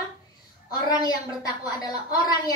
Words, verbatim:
Orang yang bertakwa adalah orang yang